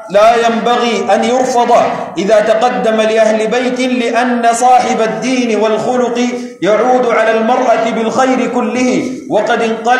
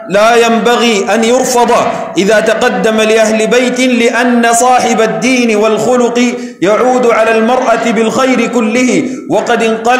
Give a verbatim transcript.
لا ينبغي أن يرفض إذا تقدم لأهل بيت، لأن صاحب الدين والخلق يعود على المرأة بالخير كله، وقد انقلب